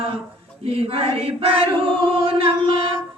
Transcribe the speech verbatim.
ಇವರಿಬ್ಬರೂ ನಮ್ಮ